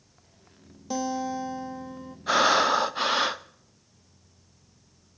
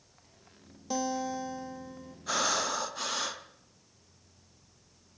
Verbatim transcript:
(no speech)